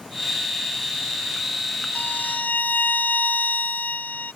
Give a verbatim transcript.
(no speech)